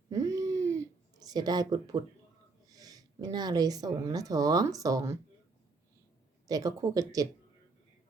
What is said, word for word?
อืมเสียดายปุดๆไม่น่าเลยสองนะท้องสองแต่ก็คู่กับเจ็ด